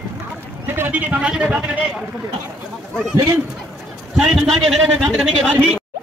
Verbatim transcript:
के साम्राज्य को प्राप्त करके, लेकिन सारे संसार के वेदों को प्राप्त करने के बाद भी